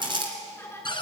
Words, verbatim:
(no speech)